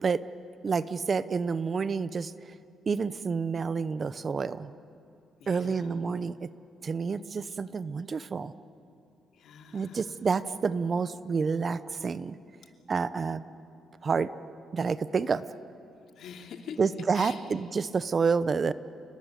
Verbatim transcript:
But like you said, in the morning, just even smelling the soil early in the Yeah. morning, it to me, it's just something wonderful. And it Yeah. just that's the most relaxing, uh, uh, part that I could think of. Just that, it just the soil, the the